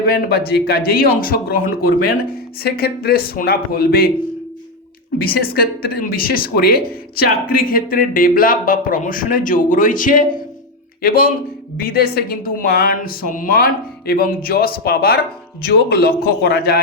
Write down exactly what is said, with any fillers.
দেবেন বা যে কাজেই অংশগ্রহণ করবেন সেক্ষেত্রে সোনা ফলবে। বিশেষ ক্ষেত্রে বিশেষ করে চাকরি ক্ষেত্রে ডেভেলপ বা প্রমোশনের যোগ রয়েছে এবং বিদেশে কিন্তু মান সম্মান এবং যশ পাবার যোগ লক্ষ্য করা যায়।